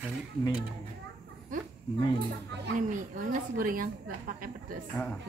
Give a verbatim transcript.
Mie. Hmm? Mie. Ini mie. Oh, nasi goreng yang nggak pakai pedas. Uh -uh.